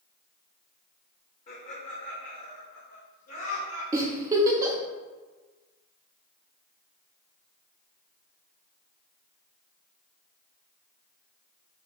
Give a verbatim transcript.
(no speech)